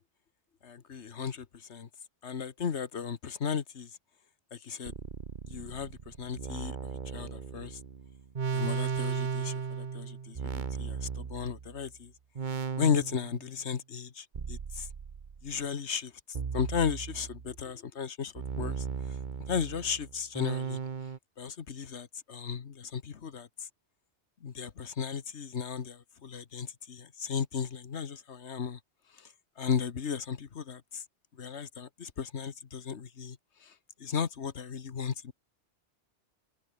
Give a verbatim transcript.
I agree one hundred percent. And I think that um, personalities, like you said, you have the personality of a child at first. Your mother tells you this, your father tells you this, maybe say you're stubborn, whatever it is. When you get in an adolescent age, it usually shifts. Sometimes it shifts for better, sometimes it shifts for worse. Sometimes it just shifts generally. But I also believe that um, there are some people that their personality is now their full identity, saying things like, that's just how I am. Oh." And I believe there are some people that realize that this personality doesn't really, it's not what I really want to be.